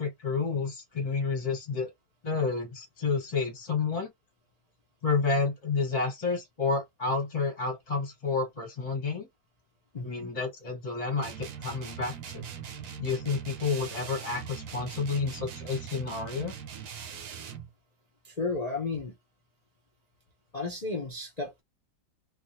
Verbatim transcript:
strict rules could we resist the urge to save someone, prevent disasters, or alter outcomes for personal gain? I mean, that's a dilemma I keep coming back to. Do you think people would ever act responsibly in such a scenario? True. I mean, honestly, I'm skeptical